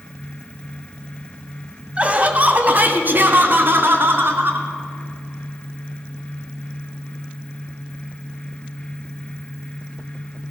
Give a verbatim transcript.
Oh my God!